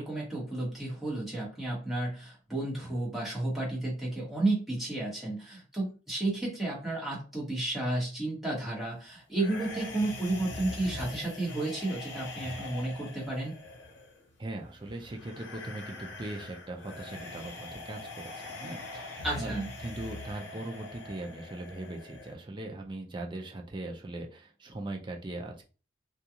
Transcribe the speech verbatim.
এরকম একটা উপলব্ধি হলো যে আপনি আপনার বন্ধু বা সহপাঠীদের থেকে অনেক পিছিয়ে আছেন। তো সেই ক্ষেত্রে আপনার আত্মবিশ্বাস, চিন্তাধারা এগুলোতে কোনো পরিবর্তন কি সাথে, সাথেই হয়েছিল যেটা আপনি এখনো মনে করতে পারেন? হ্যাঁ, আসলে সেক্ষেত্রে প্রথম এ কিন্তু বেশ একটা হতাশা কিন্তু আমার মধ্যে কাজ করেছে। হ্যাঁ? আ আচ্ছা। কিন্তু তার পরবর্তীতেই আমি আসলে ভেবেছি যে আসলে আমি যাদের সাথে আসলে সময় কাটিয়ে আজ